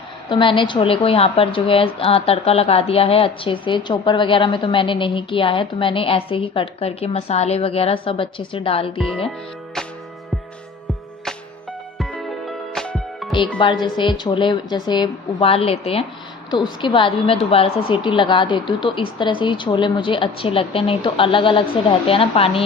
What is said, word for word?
तो मैंने छोले को यहाँ पर जो है तड़का लगा दिया है अच्छे से। चॉपर वगैरह में तो मैंने नहीं किया है, तो मैंने ऐसे ही कट करके मसाले वगैरह सब अच्छे से डाल दिए हैं। एक बार जैसे छोले जैसे उबाल लेते हैं तो उसके बाद भी मैं दोबारा से सीटी लगा देती हूँ, तो इस तरह से ही छोले मुझे अच्छे लगते हैं। नहीं तो अलग अलग से रहते हैं ना, पानी